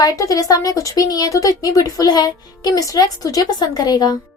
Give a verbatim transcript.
White तो तेरे सामने कुछ भी नहीं है, तू तो इतनी ब्यूटीफुल है कि मिस्टर एक्स तुझे पसंद करेगा।